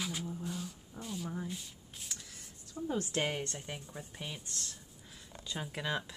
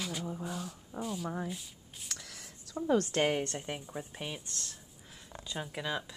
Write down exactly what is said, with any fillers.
LOL. Oh my. It's one of those days, I think, where the paint's chunking up.